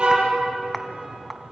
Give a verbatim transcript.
(no speech)